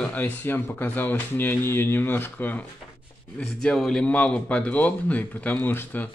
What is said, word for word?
ай си эм показалось мне, они ее немножко сделали мало подробной, потому что